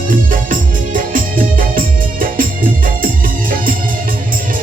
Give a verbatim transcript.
(no speech)